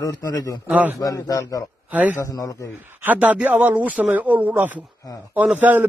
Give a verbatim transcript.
حتى هدي أول وصل يقول وضافه أنا فعلا